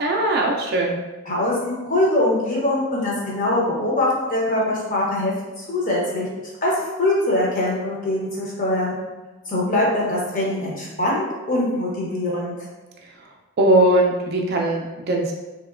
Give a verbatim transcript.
Ah, auch schön. Pausen, ruhige Umgebung und das genaue Beobachten der Körpersprache helfen zusätzlich, Stress früh zu erkennen und gegenzusteuern. So bleibt dann das Training entspannt und motivierend. Und wie kann denn